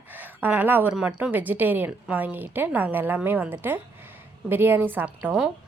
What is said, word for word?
அதனால் அவர் மட்டும் வெஜிடேரியன் வாங்கிட்டு நாங்கள் எல்லாமே வந்துட்டு பிரியாணி சாப்பிட்டோம்.